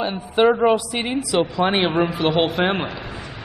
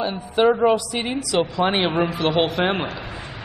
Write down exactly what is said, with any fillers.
and third row seating, so plenty of room for the whole family.